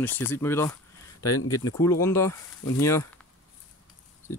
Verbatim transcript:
Hier sieht man wieder, da hinten geht eine Kuhle runter und hier